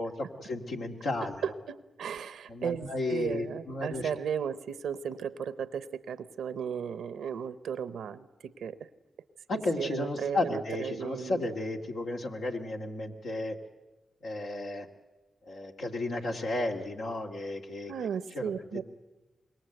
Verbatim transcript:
po' troppo sentimentale. Non hai Eh sì, mai eh, non hai a riusci Sanremo si son sempre portate 'ste canzoni molto romantiche. Sì, Anche se sì, ci sono state riprendere dei ci sono state tremende. de tipo che ne so, magari mi viene in mente, ehm, ehm, Caterina Caselli, no, che che che Ah, sì, facevano de